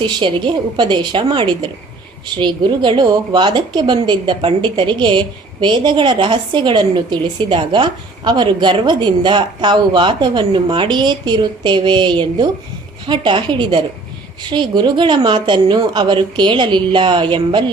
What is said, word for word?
ಶಿಷ್ಯರಿಗೆ ಉಪದೇಶ ಮಾಡಿದರು. ಶ್ರೀ ಗುರುಗಳು ವಾದಕ್ಕೆ ಬಂದಿದ್ದ ಪಂಡಿತರಿಗೆ ವೇದಗಳ ರಹಸ್ಯಗಳನ್ನು ತಿಳಿಸಿದಾಗ ಅವರು ಗರ್ವದಿಂದ ತಾವು ವಾದವನ್ನು ಮಾಡಿಯೇ ತೀರುತ್ತೇವೆ ಎಂದು ಹಠ ಹಿಡಿದರು. ಶ್ರೀ ಗುರುಗಳ ಮಾತನ್ನು ಅವರು ಕೇಳಲಿಲ್ಲ ಎಂಬಲ್ಲಿ